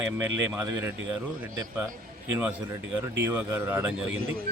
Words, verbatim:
MLA Madhavi Reddy గారు, రెడ్డెప్ప శ్రీనివాసరెడ్డి గారు, DO గారు రావడం జరిగింది.